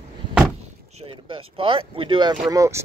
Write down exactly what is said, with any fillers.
Show you the best part. We do have remote